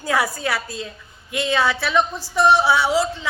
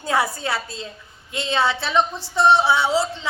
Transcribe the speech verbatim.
इतनी हंसी आती है कि चलो कुछ तो वोट